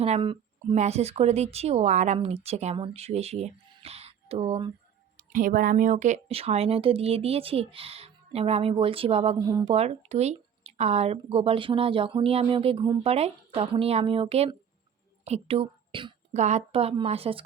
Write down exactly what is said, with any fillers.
আমি মেসেজ করে দিচ্ছি ও আরাম নিচ্ছে কেমন শুয়ে শুয়ে। তো এবার আমি ওকে শয়নে তো দিয়ে দিয়েছি, এবার আমি বলছি বাবা ঘুম পড় তুই। আর গোপাল সোনা যখনই আমি ওকে ঘুম পাড়াই তখনই আমি ওকে একটু গা হাত পা মাসাজ